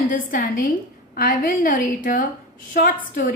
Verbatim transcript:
Understanding, I will narrate a short story